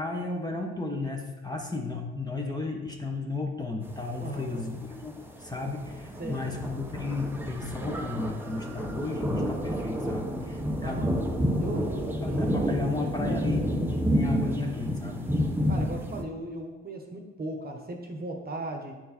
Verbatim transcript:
praia o verão todo, né? Assim, nó- nós hoje estamos no outono, tá um friozinho, sabe? Sei. Mas quando tem, tem sol, como, como está hoje, está perfeito, sabe? Dá pra, dá pra pegar uma praia ali que tem água quente, sabe? Cara, igual eu te falei, eu, eu conheço muito pouco, cara. Sempre tive vontade.